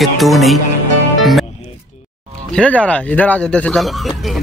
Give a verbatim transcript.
कि तू नहीं। किधर जा रहा है? इधर आ, इधर से चल।